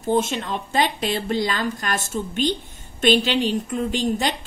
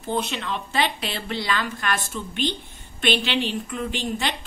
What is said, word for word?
portion of the table lamp has to be painted, including the